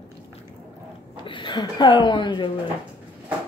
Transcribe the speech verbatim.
I don't want to do it.